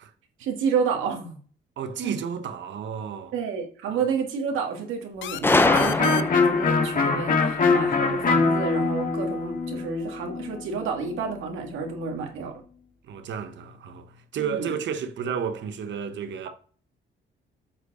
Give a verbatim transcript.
是济州岛。哦，济州岛。对，韩国那个济州岛是对中国免签，去那边买好多房子，然后各种就是韩国说济州岛的一半的房产全是中国人买掉了。哦，这样的，好，这个这个确实不在我平时的这个